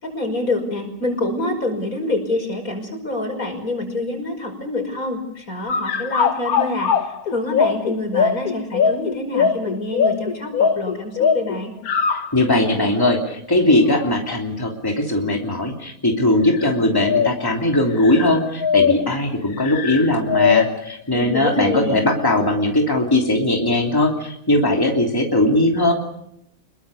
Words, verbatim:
Cách này nghe được nè, mình cũng á, từng nghĩ đến việc chia sẻ cảm xúc rồi đó bạn, nhưng mà chưa dám nói thật với người thân, sợ họ sẽ lo thêm thôi à. Thường á bạn thì người bệnh á, sẽ phản ứng như thế nào khi mà nghe người chăm sóc bộc lộ cảm xúc với bạn? Như vậy nè bạn ơi, cái việc á, mà thành thật về cái sự mệt mỏi thì thường giúp cho người bệnh người ta cảm thấy gần gũi hơn, tại vì ai thì cũng có lúc yếu lòng mà. Nên Mình á, biết bạn có rồi. thể bắt đầu bằng những cái câu chia sẻ nhẹ nhàng thôi, như vậy á, thì sẽ tự nhiên hơn.